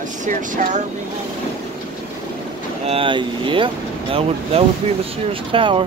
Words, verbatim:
Sears Tower. Uh, yeah, that would that would be the Sears Tower.